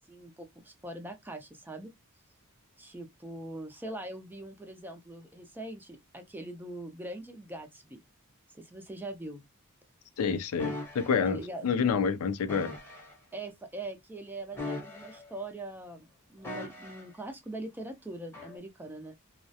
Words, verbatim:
assim, um pouco fora da caixa, sabe? Tipo, sei lá, eu vi um, por exemplo, recente, aquele do Grande Gatsby. Não sei se você já viu, Sei, sei. Sei qual tá é. ligado? Não vi não, mas mas sei qual é. É, fa- é que ele é baseado numa história, numa- num clássico da literatura americana, né?